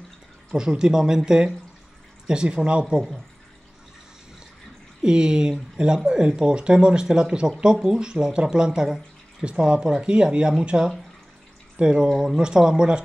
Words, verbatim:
pues últimamente he sifonado poco. Y el, el Pogostremon stellatus octopus, la otra planta que estaba por aquí, había mucha, pero no estaba en buenas